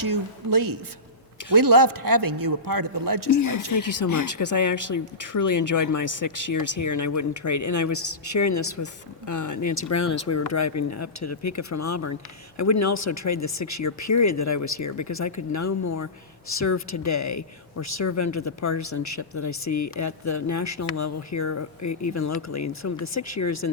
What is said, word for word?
you leave. We loved having you a part of the legislature. Thank you so much, because I actually truly enjoyed my six years here, and I wouldn't trade. And I was sharing this with uh, Nancy Brown as we were driving up to Topeka from Auburn. I wouldn't also trade the six-year period that I was here, because I could no more serve today or serve under the partisanship that I see at the national level here, even locally. And so the six years in